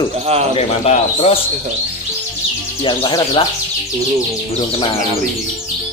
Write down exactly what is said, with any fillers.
Oke, okay, mantap. Terus yang terakhir adalah burung. Burung kenari.